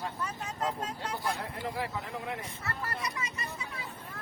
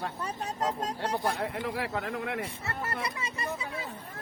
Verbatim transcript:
ครับผมเอ้ยประกวดไอ้นกไอ้ประกวดไอ้นกนั่นนี่